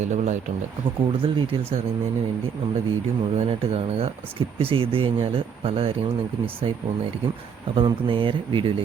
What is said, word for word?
Available ആയിട്ടുണ്ട്. അപ്പോൾ കൂടുതൽ ഡീറ്റെയിൽസ് അറിയുന്നതിന് വേണ്ടി നമ്മുടെ വീഡിയോ മുഴുവനായിട്ട് കാണുക. സ്കിപ്പ് ചെയ്ത് കഴിഞ്ഞാൽ പല കാര്യങ്ങളും നിങ്ങൾക്ക് മിസ്സായി പോകുന്നതായിരിക്കും. അപ്പോൾ നമുക്ക് നേരെ വീഡിയോയിലേക്ക്